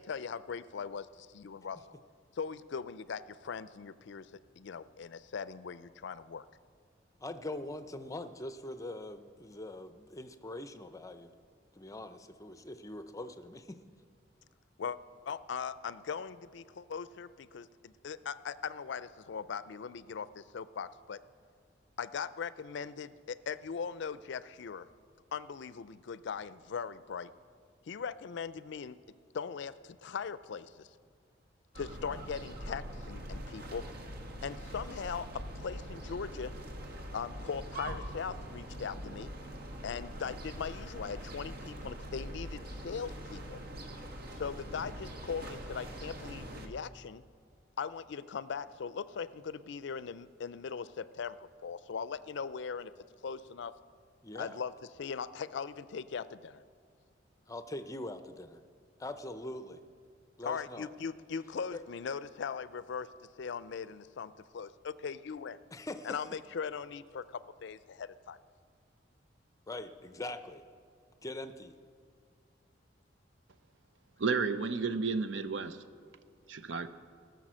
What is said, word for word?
tell you how grateful I was to see you and Russell. It's always good when you got your friends and your peers, you know, in a setting where you're trying to work. I'd go once a month just for the the inspirational value, to be honest, if it was if you were closer to me. Well, well uh, I'm going to be closer because it, it, I, I don't know why this is all about me. Let me get off this soapbox, but I got recommended, you all know Jeff Shearer, unbelievably good guy and very bright. He recommended me, and don't laugh, to tire places to start getting texts and, and people. And somehow a place in Georgia uh, called Tire South reached out to me, and I did my usual. I had twenty people, and they needed salespeople. So the guy just called me and said, I can't believe the reaction. I want you to come back. So it looks like I'm going to be there in the in the middle of September, Paul. So I'll let you know where, and if it's close enough, yeah. I'd love to see. And I'll, heck, I'll even take you out to dinner. I'll take you out to dinner. Absolutely. Let All right, you, you you closed me. Notice how I reversed the sale and made an assumptive close. Okay, you win. And I'll make sure I don't eat for a couple days ahead of time. Right, exactly. Get empty. Larry, when are you going to be in the Midwest? Chicago?